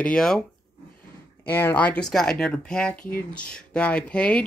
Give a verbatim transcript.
video. And I just got another package that I paid.